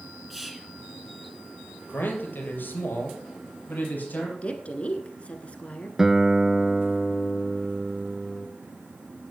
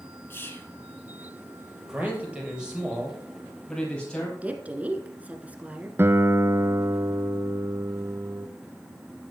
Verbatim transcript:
Granted, it is small, but it is terrible. Dipped in ink, said the squire.